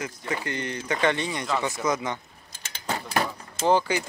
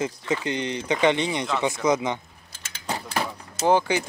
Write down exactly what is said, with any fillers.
Такий, така лінія, типу складна. Поки